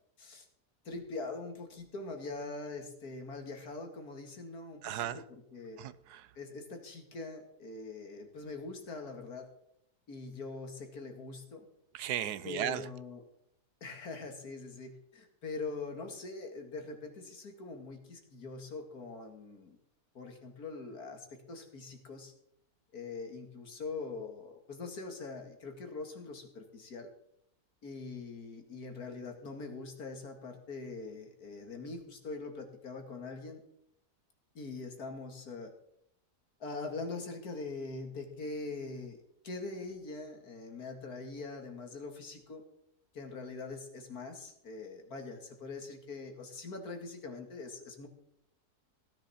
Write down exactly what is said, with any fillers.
Tripeado un poquito, me había, este, mal viajado, como dicen, ¿no? Un poquito, Ajá. porque es esta chica, eh, pues, me gusta, la verdad, y yo sé que le gusto, Genial. pero sí, sí, sí, pero no sé, de repente sí soy como muy quisquilloso con, por ejemplo, el aspectos físicos, eh, incluso, pues, no sé, o sea, creo que rozo en lo superficial, y y en realidad no me gusta esa parte, eh, de mí. Justo hoy lo platicaba con alguien y estábamos, ah, ah, hablando acerca de de qué qué de ella, eh, me atraía, además de lo físico, que en realidad es es más, eh, vaya, se podría decir que, o sea, sí me atrae físicamente, es es mu